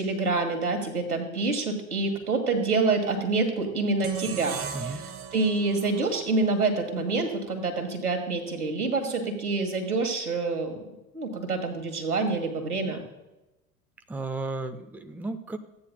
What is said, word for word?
Телеграме, да, тебе там пишут, и кто-то делает отметку именно тебя. Мгм. Ты зайдешь именно в этот момент, вот когда там тебя отметили, либо все-таки зайдешь, э, ну, когда там будет желание, либо время? А, ну, как